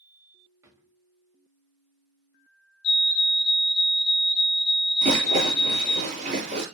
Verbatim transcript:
(no speech)